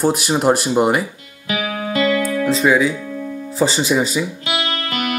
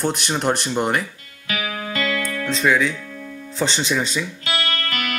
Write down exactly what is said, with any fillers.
fourth string and third string bow. Let's be ready. First string, second string.